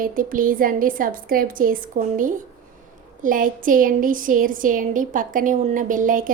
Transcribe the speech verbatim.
అయితే ప్లీజ్ అండి సబ్స్క్రైబ్ చేసుకోండి, లైక్ చేయండి, షేర్ చేయండి, పక్కనే ఉన్న బెల్ ఐకాన్